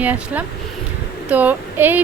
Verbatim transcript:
নিয়ে আসলাম। তো এই